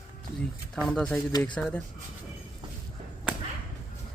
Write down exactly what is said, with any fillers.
ਤੁਸੀਂ ਥਣ ਦਾ ਸਾਈਜ਼ ਦੇਖ ਸਕਦੇ ਹੋ।